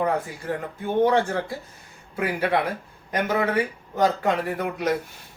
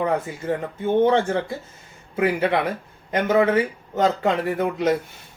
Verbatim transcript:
സിൽക്കിൽ തന്നെ pure Ajrakh printed ആണ്. എംബ്രോയിഡറി വർക്കാണ് ഇതിൻ്റെ കൂട്ടിൽ